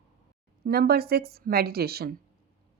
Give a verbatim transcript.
Number six, meditation.